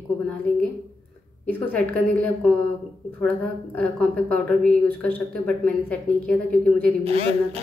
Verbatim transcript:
को बना लेंगे। इसको सेट करने के लिए आप थोड़ा सा कॉम्पैक्ट पाउडर भी यूज़ कर सकते हो, बट मैंने सेट नहीं किया था क्योंकि मुझे रिमूव करना था।